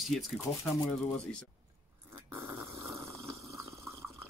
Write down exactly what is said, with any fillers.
die jetzt gekocht haben oder sowas. Ich